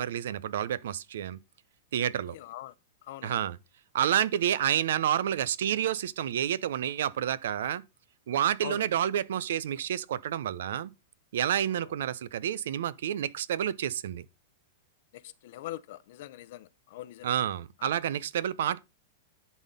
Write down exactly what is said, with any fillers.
Release అయినప్పుడు 'Dolby Atmos' చే థియేటర్‌లో. అయ్యో! అవును. ఆ! అవునండి. అలాంటిది ఆయన నార్మల్‌గా స్టీరియో సిస్టమ్ ఏయైతే ఉన్నాయో అప్పటిదాకా వాటిల్లోనే అవును. 'డాల్బీ అట్మాస్' చేసి మిక్స్ చేసి కొట్టడం వల్ల ఎలా అయిందనుకున్నారు అసలకది సినిమాకి నెక్స్ట్ లెవెల్ వచ్చేసింది. నెక్స్ట్ లెవెల్‌కా నిజంగా. నిజంగా. అవును. ఆ! నిజమే. అలాగా నెక్స్ట్ లెవెల్ పాట